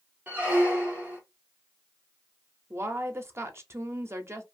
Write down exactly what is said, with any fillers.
Why the Scotch tunes are just